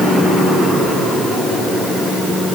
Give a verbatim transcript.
(no speech)